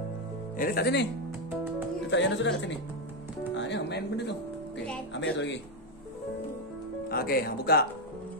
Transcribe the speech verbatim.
Eh, letak sini. Letak yang sudah kat sini. Ha, ni main benda tu. Okey, ambil satu lagi. Okey, buka.